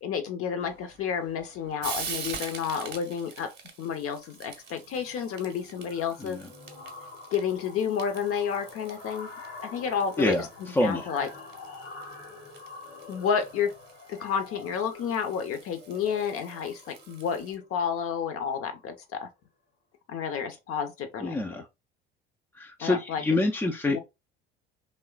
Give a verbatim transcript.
and it can give them like the fear of missing out. Like maybe they're not living up to somebody else's expectations, or maybe somebody else is yeah. getting to do more than they are, kind of thing. I think it all really yeah, just comes down to like what you're, the content you're looking at, what you're taking in, and how you like what you follow, and all that good stuff. And whether it's positive or negative. Yeah. So like you mentioned fa-